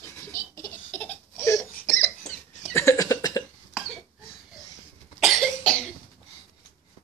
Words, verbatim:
(no speech)